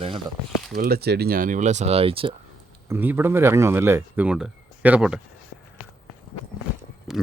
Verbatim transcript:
കേട്ടോ. ഇവളുടെ ചെടി ഞാൻ ഇവളെ സഹായിച്ച് നീ ഇവിടം വരെ ഇറങ്ങി വന്നല്ലേ ഇതും കൊണ്ട് കയറപ്പോട്ടെ.